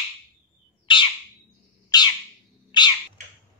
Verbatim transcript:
(no speech)